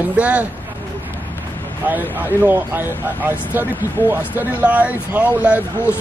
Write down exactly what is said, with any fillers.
And there, I, I you know, I, I, I study people, I study life, how life goes.